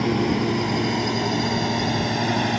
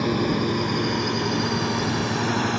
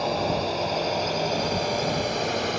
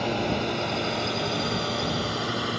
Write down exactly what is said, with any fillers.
(no speech)